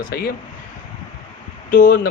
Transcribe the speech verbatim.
सही है। तो